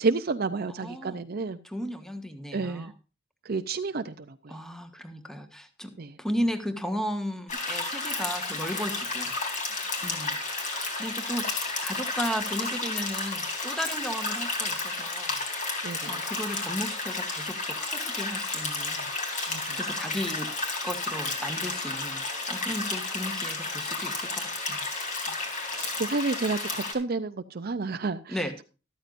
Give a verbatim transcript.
재밌었나 봐요 자기 어 딴에는. 좋은 영향도 예. 있네요. 그게 취미가 되더라고요. 아 그러니까요. 좀 네. 본인의 그 경험의 세계가 더 넓어지고 음 그리고 또 가족과 보내게 되면은 또 다른 경험을 할 수가 있어서 어 네네. 그거를 접목시켜서 가족도 커지게 할 수 있는 맞아요. 그래서 자기 것으로 만들 수 있는 어 그런 또 좋은 기회가 될 수도 있을 것 같아요. 그 사실 제가 좀 걱정되는 것 중 하나가 네.